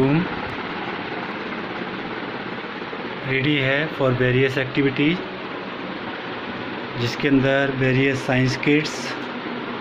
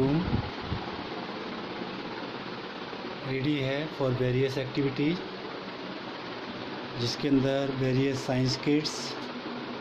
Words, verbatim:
room ready है for various activities, जिसके अंदर वेरियस साइंस किट्स,